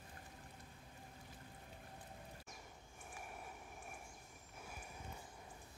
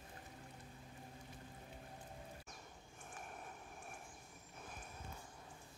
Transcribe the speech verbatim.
(no speech)